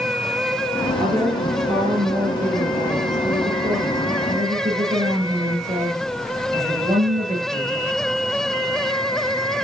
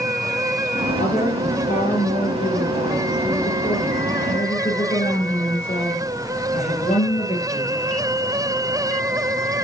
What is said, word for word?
Others, far more purified, stayed the course, unable to look around him and said, "I have won the victory."